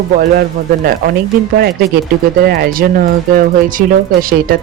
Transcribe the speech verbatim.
বলার মতো নয়। অনেকদিন পর একটা গেট টুগেদারের আয়োজন হয়েছিল, সেটা